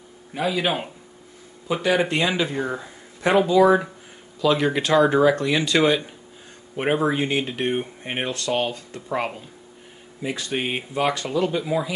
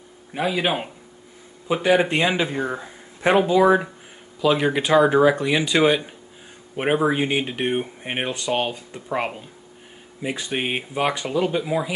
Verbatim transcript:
Now you don't. Put that at the end of your pedal board, plug your guitar directly into it, whatever you need to do, and it'll solve the problem. Makes the Vox a little bit more handy.